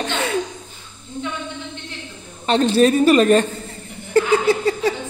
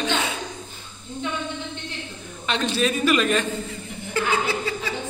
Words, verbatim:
आगे जे दिन तो लगे